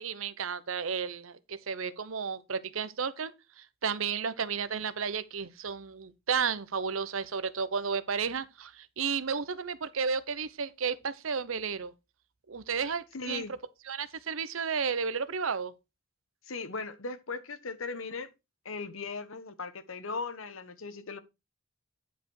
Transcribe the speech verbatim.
Y me encanta el que se ve como practican snorkel. También las caminatas en la playa que son tan fabulosas, y sobre todo cuando ve pareja. Y me gusta también porque veo que dice que hay paseo en velero. ¿Ustedes al- tienen, Sí, proporcionan ese servicio de, de velero privado? sí, bueno, después que usted termine el viernes del Parque Tayrona, en la noche visite